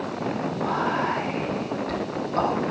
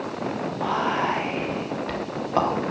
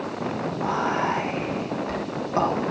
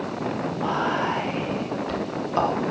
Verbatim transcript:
wide open.